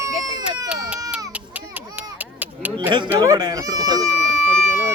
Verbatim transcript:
లేదు